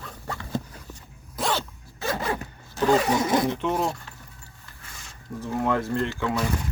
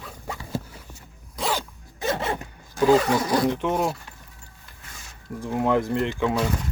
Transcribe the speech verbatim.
крупну фурнітуру з двома змійками.